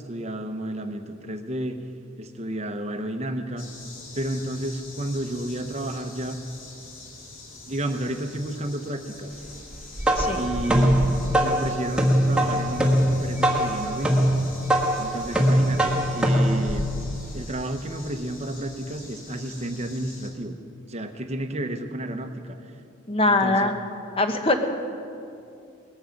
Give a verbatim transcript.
estudiado modelamiento tres D, he estudiado aerodinámica, pero entonces cuando yo voy a trabajar ya, digamos, ahorita estoy buscando prácticas y me ofrecieron trabajar en una empresa que entonces imagínate, el trabajo que me ofrecían para prácticas es asistente administrativo. O sea, ¿qué tiene que ver eso con aeronáutica? Entonces, Nada, absolutamente.